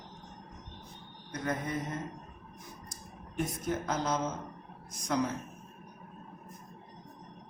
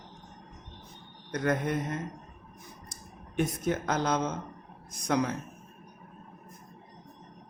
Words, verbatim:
रहे हैं। इसके अलावा समय